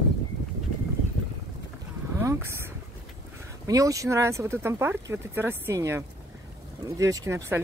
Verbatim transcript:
Такс. Мне очень нравятся вот в этом парке вот эти растения. Девочки написали.